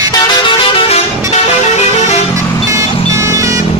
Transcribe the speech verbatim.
(no speech)